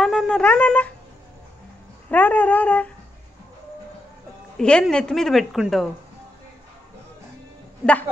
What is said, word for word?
రానన్న రానన్న రారా రారా ఏం నెత్తి మీద పెట్టుకుంటావు దా